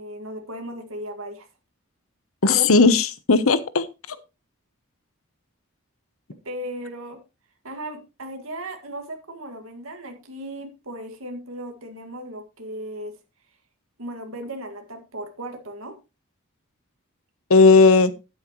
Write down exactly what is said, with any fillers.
eh, nos podemos despedir a varias. Sí. Pero, ajá, allá no sé cómo lo vendan. Aquí, por ejemplo, tenemos lo que es, bueno, venden la nata por cuarto, ¿no? Eh,